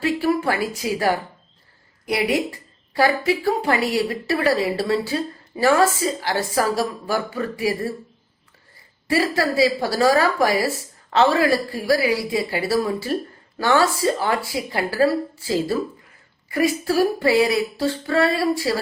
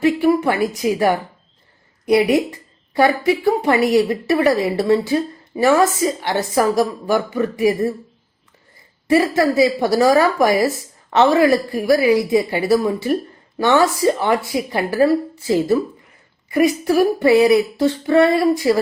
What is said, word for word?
கற்பிக்கும் பணி செய்தார். எடித் கற்பிக்கும் பணியை விட்டுவிட வேண்டுமென்று நாசி அரசாங்கம் வற்புறுத்தியது. திருத்தந்தை பதினோராம் பயஸ் அவர்களுக்கு இவர் எழுதிய கடிதம் ஒன்றில் நாசி ஆட்சியை கண்டனம் செய்தும் கிறிஸ்துவின் பெயரை துஷ்பிரயோகம் செய்வது